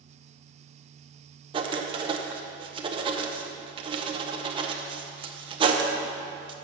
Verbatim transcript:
(no speech)